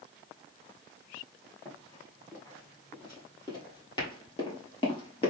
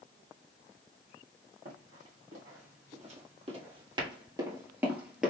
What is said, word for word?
(no speech)